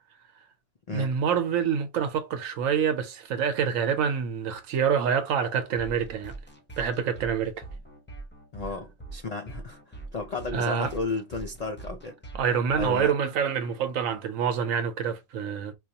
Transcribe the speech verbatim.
من مم. مارفل ممكن افكر شوية، بس في الاخر غالبا اختياري هيقع على كابتن امريكا يعني. بحب كابتن امريكا. اه اشمعنى؟ توقعتك بصراحة آه تقول توني ستارك او كده. ايرون مان، هو ايرون ايرون مان مان. فعلا المفضل عند المعظم يعني وكده. في